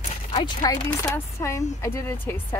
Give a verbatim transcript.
I tried these last time. I did a taste test.